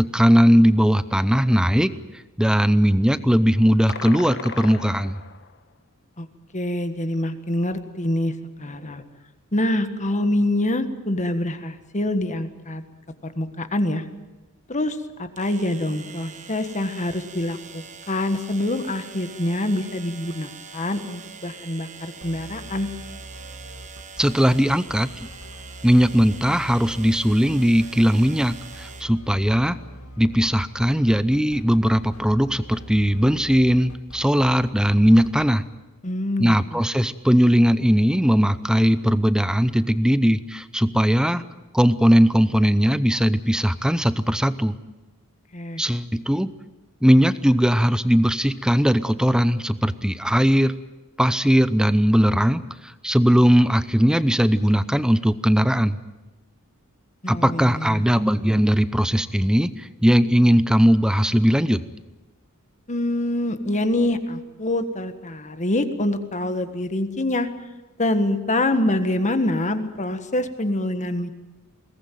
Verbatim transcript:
tekanan di bawah tanah naik dan minyak lebih mudah keluar ke permukaan. Oke, jadi makin ngerti nih sekarang. Nah, kalau minyak udah berhasil diangkat ke permukaan ya, terus apa aja dong proses yang harus dilakukan sebelum akhirnya bisa digunakan untuk bahan bakar kendaraan? Setelah diangkat, minyak mentah harus disuling di kilang minyak supaya dipisahkan jadi beberapa produk seperti bensin, solar, dan minyak tanah. Hmm, Nah, gitu. proses penyulingan ini memakai perbedaan titik didih supaya komponen-komponennya bisa dipisahkan satu persatu. Oke. Selain itu, minyak juga harus dibersihkan dari kotoran seperti air, pasir, dan belerang sebelum akhirnya bisa digunakan untuk kendaraan. Hmm, iya, Apakah iya. ada bagian dari proses ini yang ingin kamu bahas lebih lanjut? Hmm, ya nih, aku tertarik untuk tahu lebih rincinya tentang bagaimana proses penyulingan